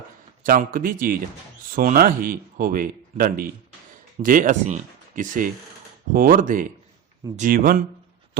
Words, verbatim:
ਚਮਕਦੀ ਚੀਜ਼ ਸੋਨਾ ਹੀ ਹੋਵੇ ਡੰਡੀ। ਜੇ ਅਸੀਂ ਕਿਸੇ ਹੋਰ ਦੇ ਜੀਵਨ